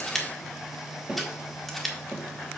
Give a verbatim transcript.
(no speech)